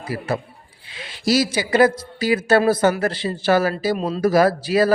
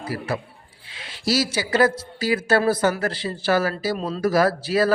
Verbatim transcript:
తీర్థం. ఈ చక్ర తీర్థంను సందర్శించాలంటే ముందుగా జీల